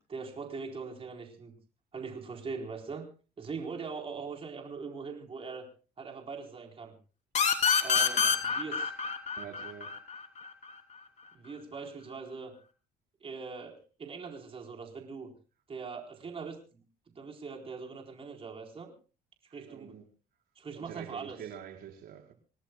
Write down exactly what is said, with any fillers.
der Sportdirektor und den Trainer nicht, halt nicht gut verstehen, weißt du? Deswegen wollte er auch, auch wahrscheinlich einfach nur irgendwo hin, wo er halt einfach beides sein kann. Ähm, wie jetzt, ja, wie jetzt beispielsweise äh, in England ist es ja so, dass wenn du der Trainer bist, dann bist du ja der sogenannte Manager, weißt du? Sprich, du, sprich, du machst einfach alles. Trainer eigentlich, ja.